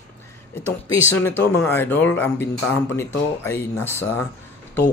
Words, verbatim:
Itong piso nito mga idol, ang bintahan po nito ay nasa